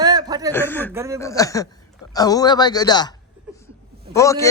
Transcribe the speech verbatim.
ફટેલ ગરમી ગરમી હું એ ભાઈ ગડા ઓકે